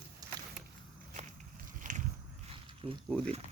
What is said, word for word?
Puti.